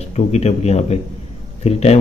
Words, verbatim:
to की table यहाँ पे थ्री टाइम